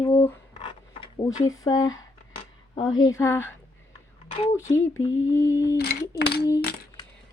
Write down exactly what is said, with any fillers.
오십사, 오십사, 오십이